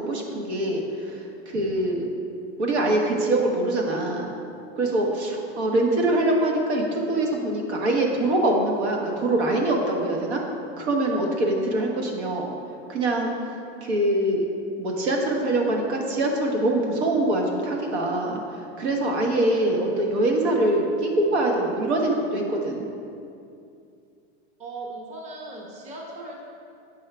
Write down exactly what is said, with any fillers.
보고 싶은 게 그 우리가 아예 그 지역을 모르잖아. 그래서 어 렌트를 하려고 하니까 유튜브에서 보니까 아예 도로가 없는 거야. 그러니까 도로 라인이 없다고 해야 되나? 그러면 어떻게 렌트를 할 것이며 그냥 그 뭐 지하철을 타려고 하니까 지하철도 너무 무서운 거야 좀 타기가. 그래서 아예 어떤 여행사를 끼고 가야 되고 이런 생각도 했거든.